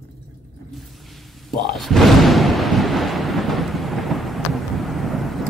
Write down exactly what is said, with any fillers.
Boss.